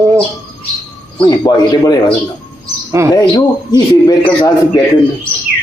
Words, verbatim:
โอ้ไม่ปล่อยได้บ่ได้ว่าซั่นเนาะได้อยู่ยี่สิบเอ็ดกับสามสิบเอ็ดนึง